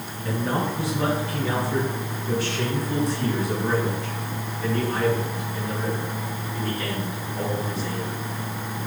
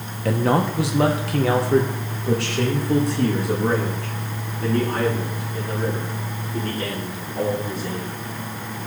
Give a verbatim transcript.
And naught was left King Alfred but shameful tears of rage in the island, in the river, in the end all his aim.